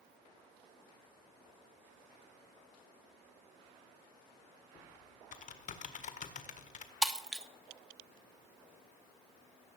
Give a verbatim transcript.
(no speech)